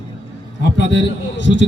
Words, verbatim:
আপনাদের সূচিত